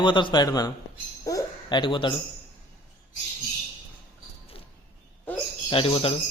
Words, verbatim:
పోతాడు spider man యాటికి పోతాడు యాటికి పోతాడు